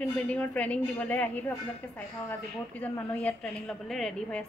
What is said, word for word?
Screen প্ৰিণ্টিঙৰ training দিবলৈ আহিলোঁ। আপোনালোকে চাই থাকক, আজি বহুত কেইজন মানুহ ইয়াত ট্ৰেইনিং ল'বলৈ ৰেডি হৈ আছে।